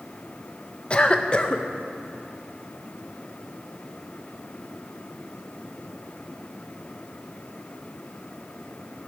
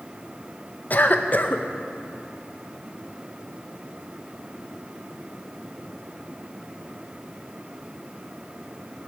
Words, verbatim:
(no speech)